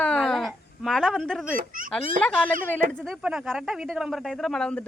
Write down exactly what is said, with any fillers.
மழை வந்துருது. நல்லா காலையிலேருந்து வெயில் அடிச்சது. இப்போ நான் கரெக்டாக வீட்டுக்கு கிளம்புற டயத்தில் மழை வந்துட்டு